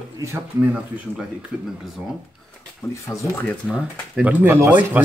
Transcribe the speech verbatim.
Ich habe mir natürlich schon gleich Equipment besorgt und ich versuche jetzt mal, wenn was, du mir leuchtest.